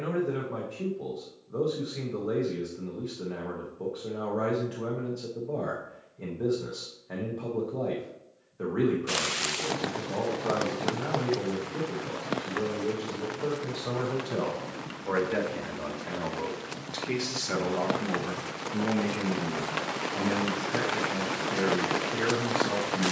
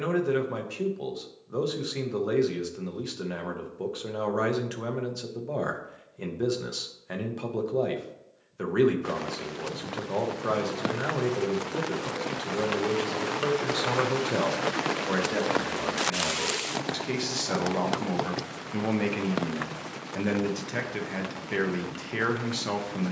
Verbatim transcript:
Noted that of my pupils, those who seemed the laziest and the least enamored of books are now rising to eminence at the bar, in business, and in public life. The really promising boys who took all the prizes are now able with difficulty to run the wages of a clerk in a summer hotel or a deckhand on a canal boat. Once the case is settled, I'll come over and we'll make an agreement. And then the detective head, Fairley, will care himself